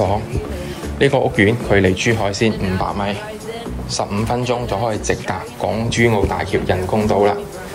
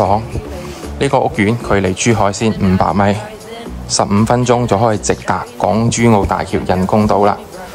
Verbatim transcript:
講呢個屋苑距離珠海線五百米，十五分鐘就可以直達港珠澳大橋人工島啦。